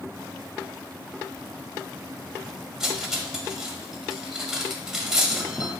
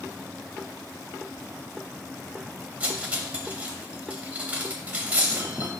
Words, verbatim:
(no speech)